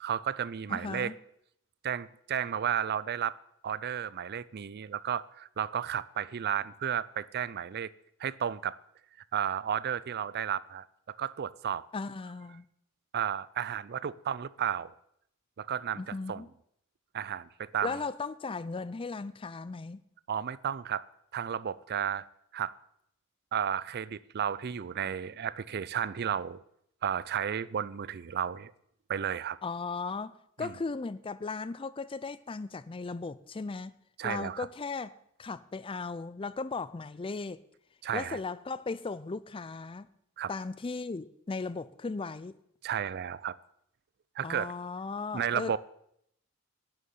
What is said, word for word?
เขาก็จะมีหอ่าฮะมายเลขแจ้งแจ้งมาว่าเราได้รับออเดอร์หมายเลขนี้แล้วก็เราก็ขับไปที่ร้านเพื่อไปแจ้งหมายเลขให้ตรงกับอ่าออเดอร์ที่เราได้รับฮะแล้วก็ตรวจสอบอ่าอ่าอาหารว่าถูกต้องหรือเปล่าแล้วก็อือนำจัดฮึส่งอาหารไปตาม แล้วเราต้องจ่ายเงินให้ร้านค้าไหมอ๋อไม่ต้องครับทางระบบจะหักเอ่อเครดิตเราที่อยู่ในแอปพลิเคชันที่เราเอ่อใช้บนมือถือเราไปเลยครับอ๋อก็อืมคือเหมือนกับร้านเขาก็จะได้ตังค์จากในระบบใช่ไหมเราใช่แล้วครับก็แค่ขับไปเอาแล้วก็บอกหมายเลขแล้วเสร็ใช่ฮะจแล้วก็ไปส่งลูกค้าตามครับที่ในระบบขึ้นไว้ใช่แล้วครับถ้าอ๋อเกิดในเออระบบ